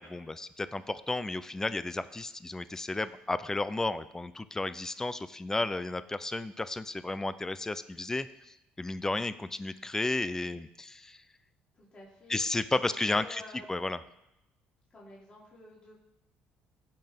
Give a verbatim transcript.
Bon, bah, c'est peut-être important, mais au final, il y a des artistes, ils ont été célèbres après leur mort et pendant toute leur existence, au final, heu, il y en a personne personne s'est vraiment intéressé à ce qu'ils faisaient et mine de rien, ils continuaient de créer et et c'est pas parce qu'il y a un critique ouais, voilà. comme l'exemple, de